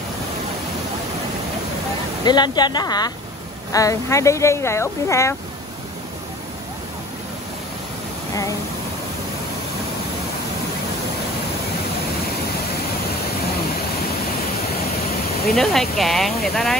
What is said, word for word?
Đi lên trên đó hả? Ờ, hay đi đi rồi Út đi theo. Đây. Vì nước hơi cạn, người ta nói